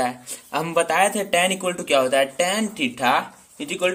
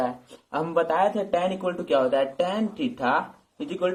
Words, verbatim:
हम बताए थे tan इक्वल टू क्या होता है, tan थीटा इज इक्वल